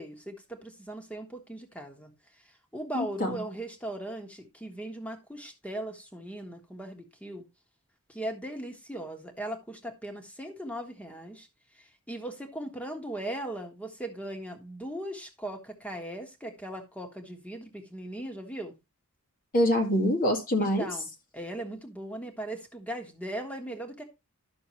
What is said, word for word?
Eu sei que você está precisando sair um pouquinho de casa. O Bauru é um Então, restaurante que vende uma costela suína com barbecue que é deliciosa. Ela custa apenas cento e nove reais. E você comprando ela, você ganha duas Coca K S, que é aquela coca de vidro pequenininha, já viu? eu já vi, gosto Então, demais. ela é muito boa, né? Parece que o gás dela é melhor do que.